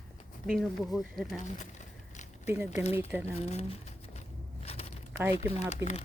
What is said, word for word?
binubuhusan ng pinaggamitan ng kahit yung mga pinag